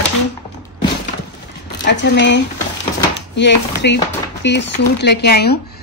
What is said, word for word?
अच्छा मैं ये एक थ्री पीस सूट लेके आई हूँ